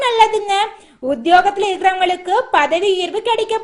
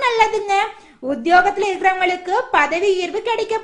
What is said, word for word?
நல்லதுங்க. உத்தியோகத்துல இருக்கிறவங்களுக்கு பதவி உயர்வு கிடைக்க